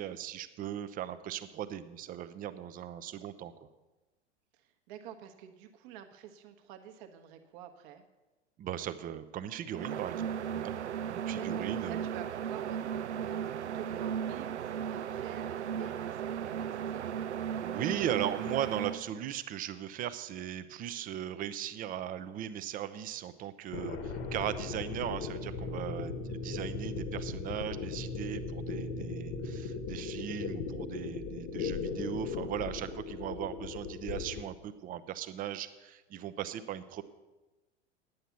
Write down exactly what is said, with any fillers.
heu, si je peux faire l'impression trois D, mais ça va venir dans un second temps, quoi. D'accord, parce que du coup, l'impression trois D, ça donnerait quoi après? Bah, ça peut comme une figurine, par exemple. Voilà, une OK, figurine, ça heu tu vas pouvoir, heu, du coup, heu, te former pour après, heu, réaliser tes rêves, c'est ça? Oui, alors moi, dans l'absolu, ce que je veux faire, c'est plus, heu, réussir à louer mes services en tant que chara designer, hein. Ça veut dire qu'on va d designer des personnages, des idées pour des des des films ou pour des des des jeux vidéo. Enfin voilà, à chaque fois qu'ils vont avoir besoin d'idéation un peu pour un personnage, ils vont passer par une pro